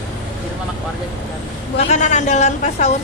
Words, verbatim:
di rumah sama keluarga gitu kan. Makanan andalan pas sahur